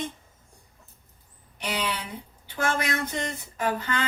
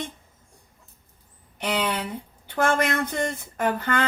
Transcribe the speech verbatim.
and twelve ounces of high